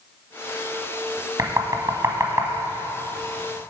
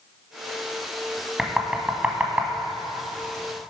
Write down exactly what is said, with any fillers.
(no speech)